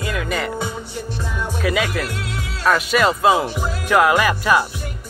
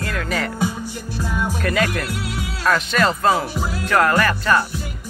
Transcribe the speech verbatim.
internet, connecting our cell phones to our laptops,